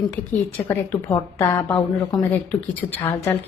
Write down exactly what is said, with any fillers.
থেকে ইচ্ছে করে একটু ভর্তা বা অন্য রকমের একটু কিছু ঝাল ঝাল